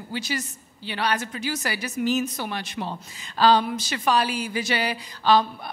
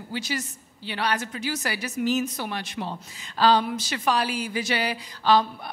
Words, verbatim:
which is, you know, as a producer, it just means so much more. Um, Shefali, Vijay, um,